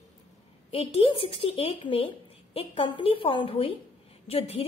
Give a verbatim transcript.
अठारह सौ अड़सठ में एक कंपनी फाउंड हुई जो धीरे